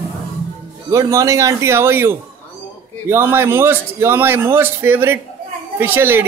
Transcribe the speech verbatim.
Good morning, auntie. How are you? You are my most, you are my most favorite fisher lady.